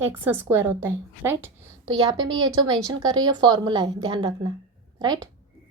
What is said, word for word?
X square होता है, right. तो यहाँ पे मैं ये जो मेंशन कर रही हूँ फॉर्मूला है, ध्यान रखना, राइट।